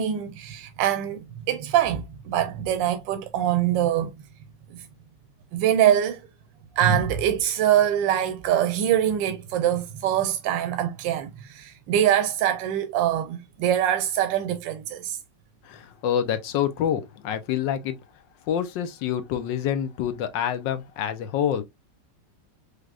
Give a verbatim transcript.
and it's fine. But then I put on the vinyl, and it's uh, like uh, hearing it for the first time again. They are subtle. Um, there are subtle differences. Oh, that's so true. I feel like it forces you to listen to the album as a whole.